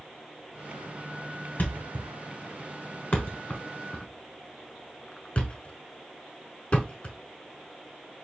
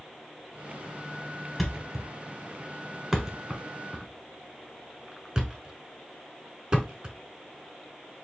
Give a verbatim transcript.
(no speech)